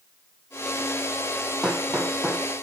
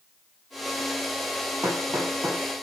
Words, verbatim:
(no speech)